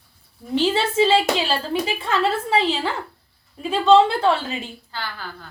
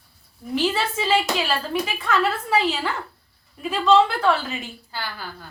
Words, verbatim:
मी जर सिलेक्ट केलं तर मी ते खाणारच नाहीये ना, म्हणजे ते बॉम्ब आहेत ऑलरेडी. हा हा हा